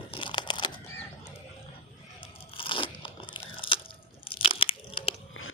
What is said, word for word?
(no speech)